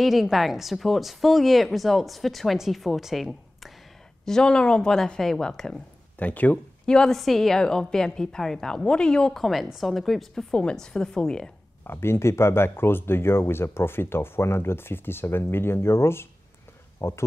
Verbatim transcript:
Leading Banks reports full-year results for twenty fourteen. Jean-Laurent Bonnafé, welcome. Thank you. You are the C E O of B N P Paribas. What are your comments on the group's performance for the full year? Uh, B N P Paribas closed the year with a profit of one hundred fifty-seven million euros, or two